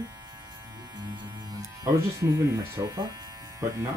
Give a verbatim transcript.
I was just moving my sofa, but now